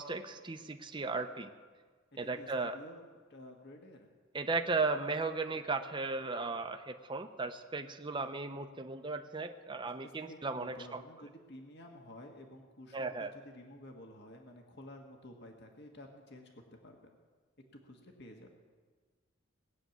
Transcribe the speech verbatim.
X T sixty R P এটা এটা কি একটা স্টুডিও একটা গ্রেডের? এটা একটা মেহগনি কাঠের আ হেডফোন। তার স্পেকস গুলো আমি এই মুহূর্তে বলতে পারছি না। আর আমি স্পেক কিনছিলাম অনেক বলতে শখ হবে করে। যদি প্রিমিয়াম হয় এবং হ্যাঁ, কুশনটা হ্যাঁ। যদি রিমুভেবল হয় মানে খোলার মতো উপায় থাকে এটা আপনি চেঞ্জ করতে পারবেন। একটু খুঁজলে পেয়ে যাবেন।